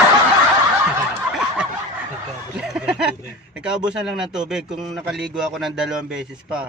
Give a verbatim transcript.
Nagkaubusan lang ng tubig. Kung nakaligo ako ng dalawang beses pa.